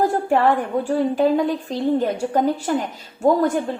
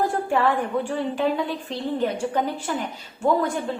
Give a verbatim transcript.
जो प्यार है, वो जो इंटरनल एक फीलिंग है, जो कनेक्शन है, वो मुझे बिल्कुल